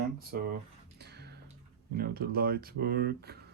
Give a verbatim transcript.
So, you know, the lights work.